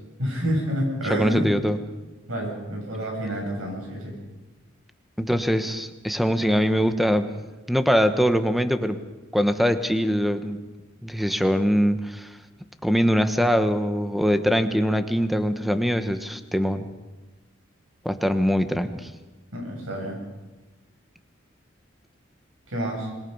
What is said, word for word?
Ya con eso te digo todo. Vale, mejor al final cazamos, sí, sí. Entonces, esa música a mí me gusta, no para todos los momentos, pero cuando estás de chill, qué sé yo, en- comiendo un asado o de tranqui en una quinta con tus amigos, es temón. Va a estar muy tranqui. Mm, está bien. ¿Qué más?